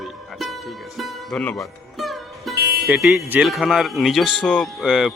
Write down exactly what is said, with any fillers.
আচ্ছা ঠিক আছে, ধন্যবাদ। এটি জেলখানার নিজস্ব